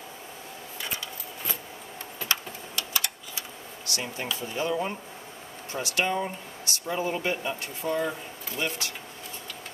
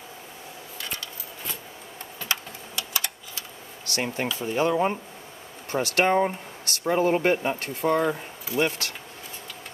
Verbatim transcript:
Same thing for the other one. Press down, spread a little bit, not too far, lift,